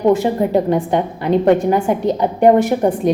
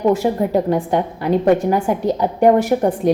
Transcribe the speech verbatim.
पोषक घटक नसतात आणि पचनासाठी अत्यावश्यक असलेले